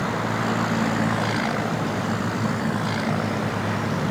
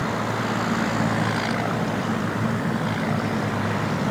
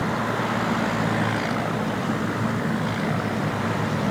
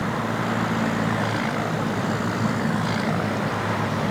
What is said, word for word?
(no speech)